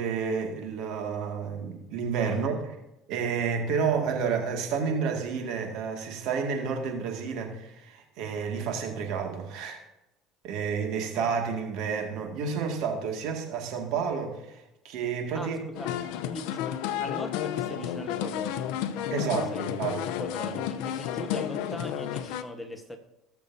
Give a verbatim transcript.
il- l'inverno, eh, però allora, eh, stando in Brasile, eh, se stai nel nord del Brasile, eh, lì fa sempre caldo, eh, in estate, in inverno. Io sono stato sia a San Paolo che Ah, praticamente... scusa, al nord perché sei vicino all'equatore, no? Esatto, Sei vicino esatto. all'equatore, quindi giù dai montagne ci sono delle stagioni.